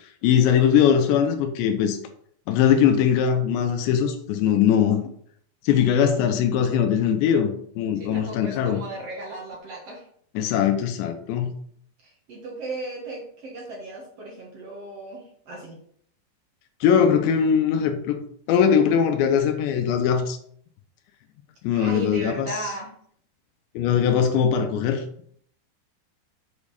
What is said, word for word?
Y salimos de horas antes porque, pues, a pesar de que uno tenga más accesos, pues no, no significa gastarse en cosas que no tienen sentido, como Sí, vamos tampoco tan es como caro. de regalar la plata. Exacto, exacto. ¿Y tú qué, te, qué gastarías, por ejemplo, así? Yo creo que, mm, no sé, pero algo que tengo primordial de hacerme es las gafas. Me voy a hacer Ay, las de gafas. verdad. Las gafas como para coger.